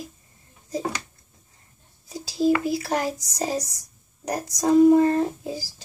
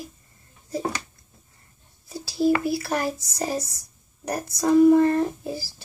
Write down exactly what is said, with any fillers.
the, the T V guide says that somewhere is